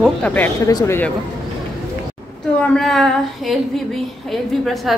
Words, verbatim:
হোক, তারপরে একসাথে চলে যাব। তো আমরা এলভিবি এলভি প্রসাদ